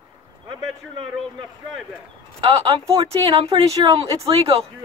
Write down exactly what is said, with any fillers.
I bet you're not old enough to drive that. Uh, I'm fourteen. I'm pretty sure I'm, it's legal.